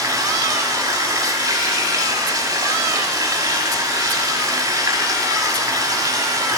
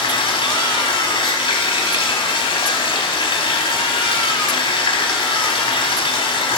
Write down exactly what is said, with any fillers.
(no speech)